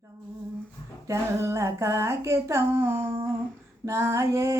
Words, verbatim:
తెల్ల కాగితం నాయే